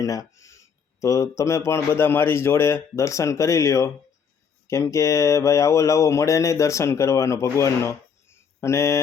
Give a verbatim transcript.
તો તમે પણ બધા મારી જોડે દર્શન કરી લ્યો, કેમ કે ભાઈ આવો લાવો મળે નહીં દર્શન કરવાનો ભગવાનનો. અને